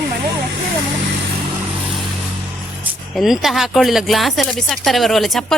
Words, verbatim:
ಎಂತ ಹಾಕೊಳ್ಳಿಲ್ಲ, ಗ್ಲಾಸ್ ಎಲ್ಲ ಬಿಸಾಕ್ತಾರೆ ಬರುವಲ್ಲ, ಚಪ್ಪಲ್